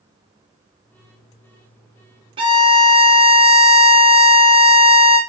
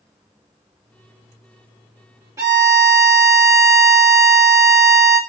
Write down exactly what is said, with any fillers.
(no speech)